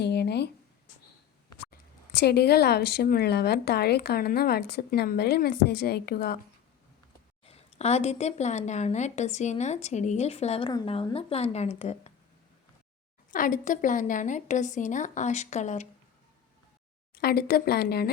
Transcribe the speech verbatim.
ചെയ്യണേ. ചെടികൾ ആവശ്യമുള്ളവർ താഴെ കാണുന്ന വാട്സപ്പ് നമ്പറിൽ മെസ്സേജ് അയയ്ക്കുക. ആദ്യത്തെ പ്ലാന്റാണ് ട്രസീന ചെടിയിൽ ഫ്ലവർ ഉണ്ടാവുന്ന പ്ലാന്റാണിത്. അടുത്ത പ്ലാന്റാണ് ട്രസീന ആഷ് കളർ. അടുത്ത പ്ലാന്റാണ്